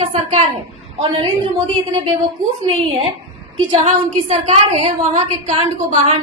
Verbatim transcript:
सरकार है और नरेंद्र मोदी इतने बेवकूफ नहीं है कि जहां उनकी सरकार है वहां के कांड को बहाना